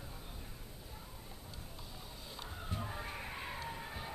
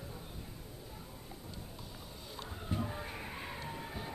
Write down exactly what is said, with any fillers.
(no speech)